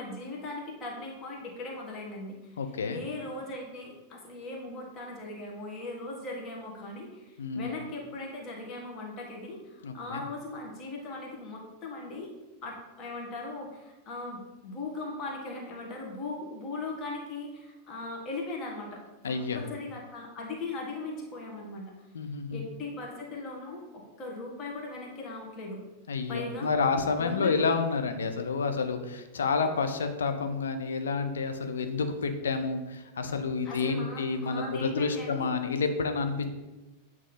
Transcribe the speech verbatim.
జీవితానికి turning point ఇక్కడే మొదలైందండి. Okay. ఏ రోజైతే అసలు ఏ ముహూర్తాన జరిగామో, ఏ రోజు జరిగామో కానీ హ్మ్. వెనక్కి ఎప్పుడైతే జరిగామో వంటగది, ఆ ఓకే. రోజు మన జీవితం అనేది మొత్తం అండి అట్ ఏమంటారు ఆహ్, భూకంపానికి ఏమంటారు భూ భూలోకానికి ఆహ్, ఎళ్ళిపోయిందనమాట. అయ్యో! కంపల్సరీగా అట్లా అధిగి అధిగమించిపోయామనమాట. హుహుహు. ఎట్టి పరిస్థితుల్లోనూ ఒక్క రూపాయి కూడా వెనక్కి రావట్లేదు. అయ్యో! పైగా మరి ఆ సమయంలో ఎలా ఉన్నది ఉన్నారండి అసలు? అసలు చాలా పశ్చాత్తాపం గాని, ఎలా అంటే అసలు ఎందుకు పెట్టాము? అసలు అసలు మనం ఇదేంటి? మన ఆ! దురదృష్టమా దేన్నైతే అని ఇలా ఎప్పుడైనా అనిపి